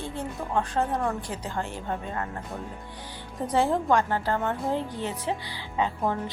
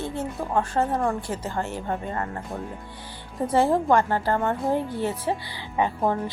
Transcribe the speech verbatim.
কিন্তু অসাধারণ খেতে হয় এভাবে রান্না করলে। তো যাই হোক, বাটনাটা আমার হয়ে গিয়েছে। এখন